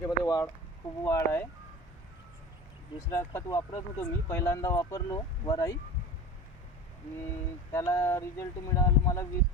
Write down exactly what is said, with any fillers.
मध्ये वाढ खूप वाढ आहे. दुसरा खत वापरत होतो मी, पहिल्यांदा वापरलो वराई आणि त्याला रिझल्ट मिळाला मला वीस